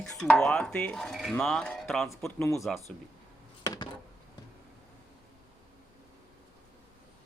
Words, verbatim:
фіксувати на транспортному засобі.